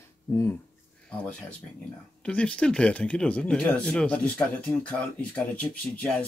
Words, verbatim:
Mm. Always has been, you know. Does he still play? I think he does, doesn't he? He does, he does. But he's got a thing called, he's got a gypsy jazz